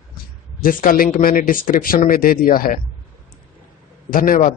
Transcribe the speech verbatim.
जिसका लिंक मैंने डिस्क्रिप्शन में दे दिया है। धन्यवाद।